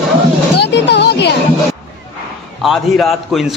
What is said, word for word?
दो दिन तो हो गया। आधी रात को